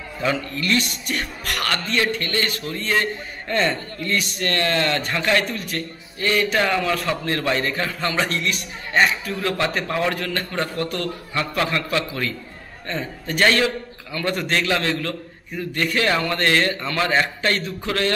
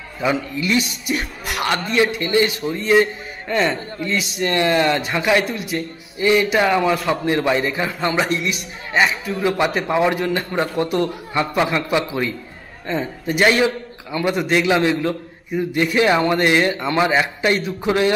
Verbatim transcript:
কারণ ইলিশ যে পা দিয়ে ঠেলে সরিয়ে হ্যাঁ ইলিশ ঝাঁকায় তুলছে এটা আমার স্বপ্নের বাইরে। কারণ আমরা ইলিশ এক টুকরো পাতে পাওয়ার জন্য আমরা কত হাঁকপাক হাঁকপাক করি। হ্যাঁ তো যাই হোক, আমরা তো দেখলাম এগুলো, কিন্তু দেখে আমাদের আমার একটাই দুঃখ রয়ে